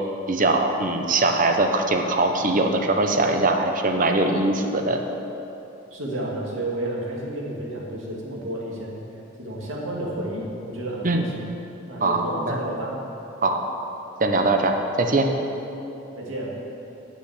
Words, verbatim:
比较嗯，小孩子挺调皮，有的时候想一想还是蛮有意思的呢。是这样的，所以我也很开心跟你分享，就是这么多以前这种相关的回忆，我觉得很开心。嗯，那有空我好，们再聊吧。好，先聊到这儿，再见。再见。